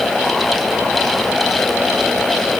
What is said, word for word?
(no speech)